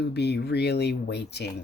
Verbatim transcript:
to be really waiting.